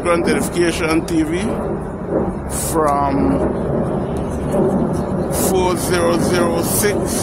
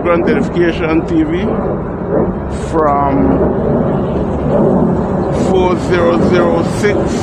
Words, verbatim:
Gratification T V from four thousand six